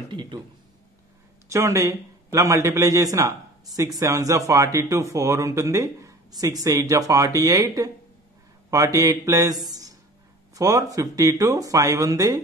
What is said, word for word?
Twenty two. చూడండి ఇలా multiply చేసిన సిక్స్ సెవెన్ జా ఫార్టీ టూ, ఫోర్ ఉంటుంది, సిక్స్ ఎయిట్ జా forty eight, forty eight plus four fifty two, five ఉంది,